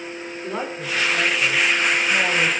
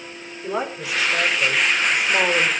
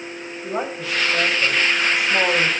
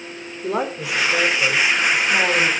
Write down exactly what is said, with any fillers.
You like this? Like this? Smaller.